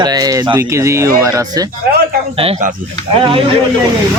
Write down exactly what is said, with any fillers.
প্রায় দুই KG over আছে। হ্যাঁ